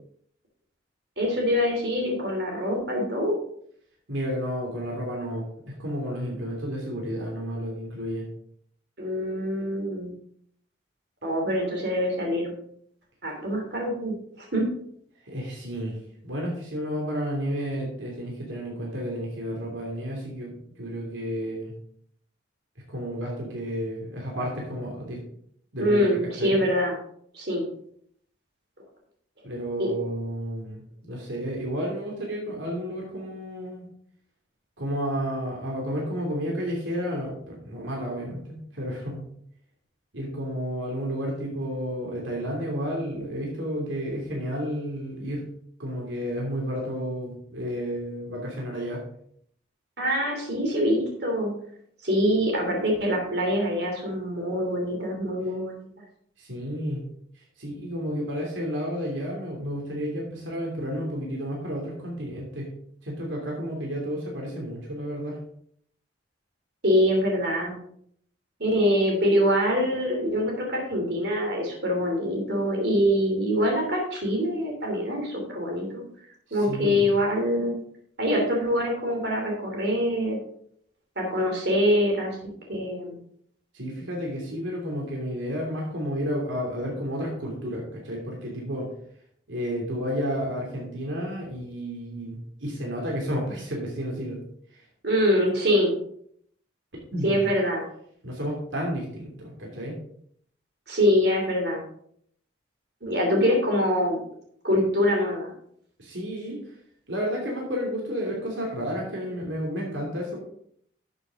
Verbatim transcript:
Eso te iba a decir con la ropa y todo. Mira, no, con la ropa no. Es como con los implementos de seguridad nomás lo que incluye. Mm, oh, pero entonces debe salir harto más caro, pues. Eh, sí. Bueno, es que si uno va para la nieve, te tenéis que tener en cuenta que tenéis que llevar ropa de nieve, así que yo, yo creo que es como un gasto que es aparte, es como di- del viaje, Mm, sí, ¿cachai? es verdad. Sí. Y, Pero no sé, igual me gustaría ir a algún lugar como, como a, a comer como comida callejera, pero no mala, obviamente, pero ir como a algún lugar tipo eh, Tailandia igual, he visto que es genial ir, como que es muy barato eh, vacacionar allá. ah, sí, sí he visto. Sí, aparte que las playas allá son muy bonitas, muy, muy bonitas. Sí, sí, y como que para ese lado de allá me, me gustaría ya empezar a aventurarme un poquitito más para otros continentes. Siento que acá como que ya todo se parece mucho, la verdad. Sí, es verdad. Eh, pero igual yo encuentro que Argentina es súper bonito y igual acá Chile también es súper bonito. Como que Sí, igual hay hartos lugares como para recorrer, para conocer, así que sí, fíjate que sí, pero como que mi idea es más como ir a, a- a ver como otras culturas, ¿cachai? Porque tipo, eh, tú vayas a Argentina y, y se nota que somos países vecinos y no, mm, sí, sí es verdad. no somos tan distintos, ¿cachai? Sí, ya es verdad. Ya tú quieres como cultura nueva. Sí, la verdad es que más por el gusto de ver cosas raras, que a mí me, me me encanta eso.